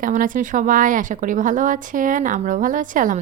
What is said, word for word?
কেমন আছেন সবাই? আশা করি ভালো আছেন। আমরাও ভালো আছি আলহামদুলিল্লাহ।